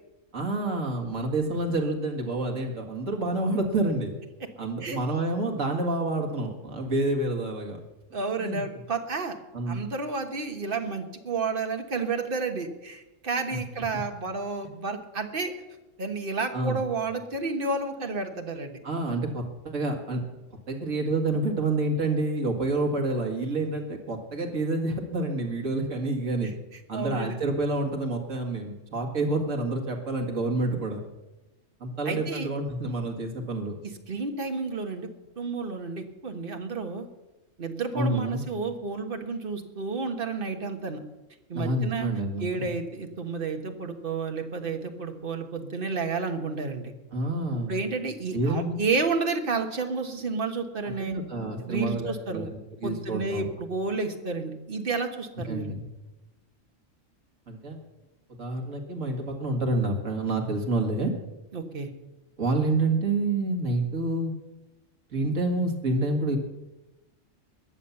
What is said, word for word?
ఆ! మన దేశంలో జరుగుద్దండి బాబు అదేంటో. అందరూ బానే వాడుతున్నారండి. అంద మనమేమో దాన్ని బాగా వాడుతున్నాం. ఆహ్, వేరే వేరే విధాలుగా. అవునండి. అవును. కొత్ ఆ! అన్ అందరూ అది ఇలా మంచికి వాడాలని కనిపెడతారండి. కానీ ఇక్కడ మనం మనకు అంటే దాన్ని ఇలా ఆ! కూడా వాడొచ్చని ఇండియా వాళ్ళు కనిపెడుతున్నారండి. ఆ! అంటే కొత్తగా అన్ కొత్తగా క్రియేటివ్‌గా కనిపెట్టమంది ఏంటండి ఉపయోగపడేలా. ఈళ్ళేంటంటే కొత్తగా తీసేసేస్తున్నారండి వీడియోలు కానీ, ఇయి గాని. అందరూ అవునండి. ఆశ్చర్యపోయేలా ఉంటది మొత్తం అన్ని. షాక్ అయిపోతున్నారు అందరూ చెప్పాలంటే గవర్నమెంట్ కూడా. అంతలా అయితే డిఫరెంట్‌గా ఉంటుంది మనం చేసే పనులు. ఈ స్క్రీన్ టైమింగ్‌లోనండి, కుటుంబంలోనండి ఎక్కువండి అందరూ నిద్రపోవడం అవును. మానేసి ఓ ఫోన్‌లు పట్టుకొని చూస్తూ ఉంటారండి నైట్ అంతాను. ఈ ఆ! మధ్యన నిజమే అండి అది మాత్రం. ఏడు తొమ్మిది అయితే పడుకోవాలి, పది అయితే పడుకోవాలి, పొద్దున్నే లెగాలనుకుంటారండి. ఆ! ఇప్పుడేంటంటే ఈ ఏం ఆహ్, ఏముండదండి కాలక్షేపం కోసం సినిమాలు అదే చూత్తారండి, కదా! సినిమాలు రీల్స్ గాని, చూస్తారు. రీల్స్ పొద్దున్నే చూడటం. ఎప్పుడుకో లెగిస్తారండి. ఇది ఎలా చూస్తారు అంతే మీరు? అండి. అంటే ఉదాహరణకి మా ఇంటి పక్కన ఉంటారండి నా ఫ్రె నాకు తెలిసినోళ్ళే. ఓకే. వాళ్ళేంటంటే night screen time, screen time కూడా